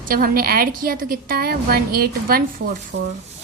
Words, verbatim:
जब हमने ऐड किया तो कितना आया one eight one four four.